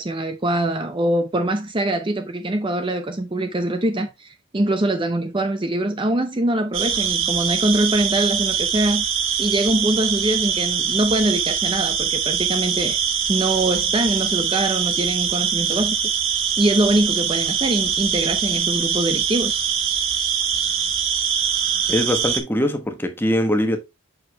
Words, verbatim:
adecuada o por más que sea gratuita, porque aquí en Ecuador la educación pública es gratuita, incluso les dan uniformes y libros, aún así no la aprovechan y como no hay control parental hacen lo que sea y llega un punto de sus vidas en que no pueden dedicarse a nada porque prácticamente no están, no se educaron, no tienen un conocimiento básico y es lo único que pueden hacer, integrarse en esos grupos delictivos. Es bastante curioso porque aquí en Bolivia